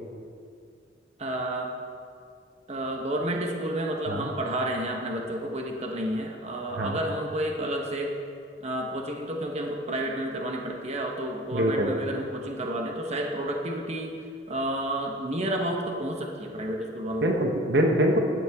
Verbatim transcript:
Government school में मतलब हम हाँ पढ़ा रहे हैं अपने बच्चों को, कोई दिक्कत नहीं है। अ, अगर हाँ। हम उनको एक अलग से कोचिंग, तो क्योंकि हमको प्राइवेट में भी करवानी पड़ती है, और तो गवर्नमेंट में बिल्कुल। भी अगर हम कोचिंग करवा दें तो शायद प्रोडक्टिविटी नियर अबाउट तो पहुंच सकती है प्राइवेट स्कूल वालों की। बिल्कुल बिल, बिल्कुल